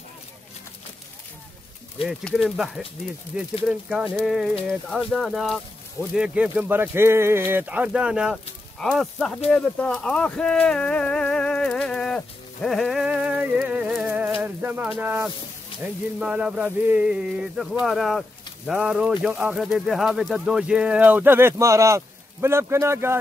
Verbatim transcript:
دي تكرم بح دي, دي تكرم كانت عردانا ودي كيف كم بركيت عردانا عالصحبة بتا آخر زمانك انجي المال برافيت اخبارك لا روج واخر دي ذهبت الدوجي ودفيت مارك بلبكنا